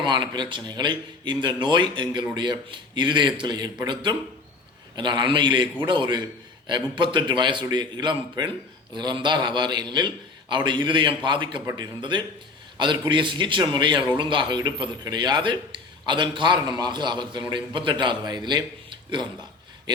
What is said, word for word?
பிரச்சனைகளை இந்த நோய் எங்களுடைய இருதயத்தில் ஏற்படுத்தும். நான் அண்மையிலே கூட ஒரு முப்பத்தெட்டு வயசுடைய இளம் பெண் இறந்தார். அவ்வாறு ஏனெனில் அவருடைய இருதயம் பாதிக்கப்பட்டிருந்தது. அதற்குரிய சிகிச்சை முறையை அவர் ஒழுங்காக எடுப்பது கிடையாது. அதன் காரணமாக அவர் தன்னுடைய முப்பத்தெட்டாவது வயதிலே இறந்தார்.